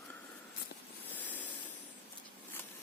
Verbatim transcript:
(no speech)